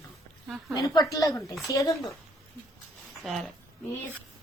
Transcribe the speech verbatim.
మినపట్టులాగా ఉంటాయి, చేదుండు. సరే